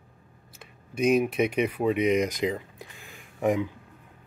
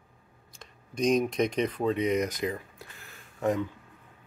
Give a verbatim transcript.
Dean, K K four D A S here. I'm